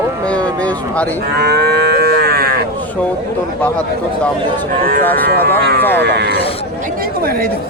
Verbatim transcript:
বেশ ভারী, সত্তর বাহাত্তর দাম দিচ্ছে, পঁচাশি হাজার চাওয়া দাম।